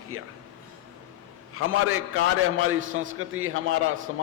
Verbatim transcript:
किया। हमारे कार्य, हमारी संस्कृति, हमारा समाज